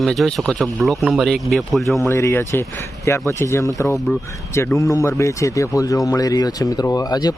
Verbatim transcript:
તમે જોઈ શકો છો બ્લોક નંબર એક બે ફૂલ જોવા મળી રહ્યા છે. ત્યાર પછી જે મિત્રો જે ડૂમ નંબર બે છે તે ફૂલ જોવા મળી રહ્યો છે. મિત્રો આજે